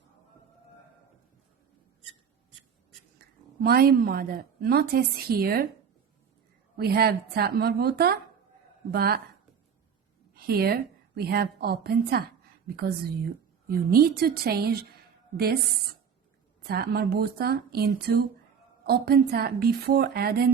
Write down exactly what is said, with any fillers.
My mother. Notice here we have تاء مربوطة but here we have open ta because you you need to change this تاء مربوطة into open ta before adding